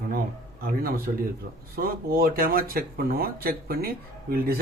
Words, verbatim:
அப்படின்னு நம்ம சொல்லியிருக்கிறோம். ஸோ ஒவ்வொரு டைமாக செக் பண்ணுவோம். செக் பண்ணி வில் டிசைட்